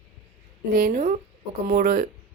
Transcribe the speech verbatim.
నేను ఒక మూడు